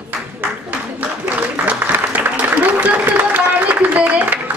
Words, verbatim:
Mutlu vermek üzere.